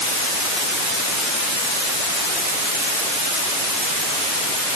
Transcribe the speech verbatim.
(no speech)